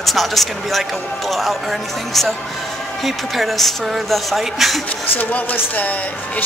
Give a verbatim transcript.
It's not just going to be like a blowout or anything, so he prepared us for the fight. So what was the issue?